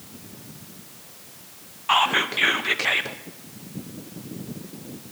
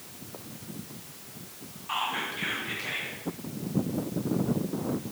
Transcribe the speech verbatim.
Are you became